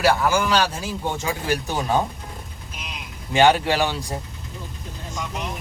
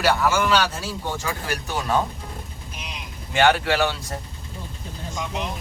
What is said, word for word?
ఇప్పుడు అలరనాథ్ అని ఇంకో చోటుకి వెళ్తూ ఉన్నాం. మీ ఆరోగ్యం ఎలా ఉంది సార్?